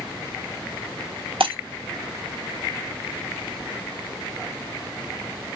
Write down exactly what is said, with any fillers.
(no speech)